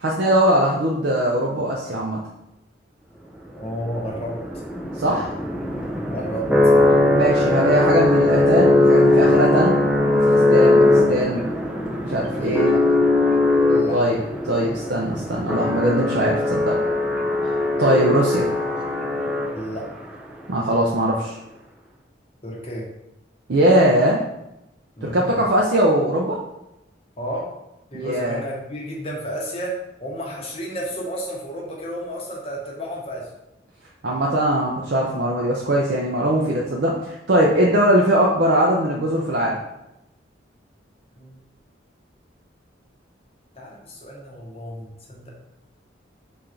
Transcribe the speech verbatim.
حاسس ان هي دولة على حدود اوروبا واسيا عامة. اه قربت. صح؟ قربت. ماشي، هل هي حاجة من الاتان؟ حاجة في اخرها تان؟ باكستان باكستان مش عارف ايه. لا. طيب طيب استنى استنى لا بجد مش عارف تصدق. طيب روسيا؟ لا. ما خلاص معرفش. تركيا. ياه، تركيا بتقع في اسيا واوروبا؟ اه في جزء ياه. منها كبير جدا في اسيا، وهم حاشرين نفسهم اصلا في اوروبا كده، هم اصلا تلات ارباعهم في اسيا. عامة أنا ما كنتش عارف المعلومة دي، بس كويس يعني معلومة مفيدة تصدق. طيب إيه الدولة اللي فيها أكبر عدد من الجزر في العالم؟ تعال السؤال ده والله تصدق.